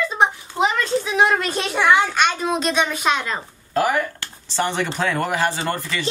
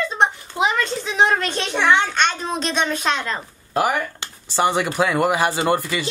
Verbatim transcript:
Whoever keeps the notification on, I will give them a shout out. Alright. Sounds like a plan. Whoever has their notifications